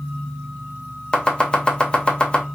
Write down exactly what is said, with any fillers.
(no speech)